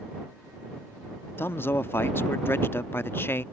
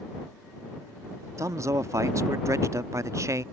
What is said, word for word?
Some zoophytes were dredged up by the chain